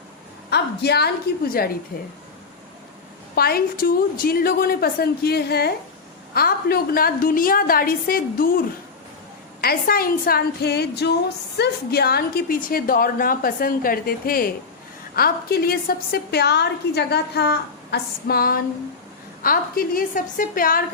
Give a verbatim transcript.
अब ज्ञान की पुजारी थे। पाइल टू, जिन लोगों ने पसंद किए हैं, आप लोग ना दुनियादारी से दूर ऐसा इंसान थे जो सिर्फ ज्ञान के पीछे दौड़ना पसंद करते थे। आपके लिए सबसे प्यार की जगह था आसमान, आपके लिए सबसे प्यार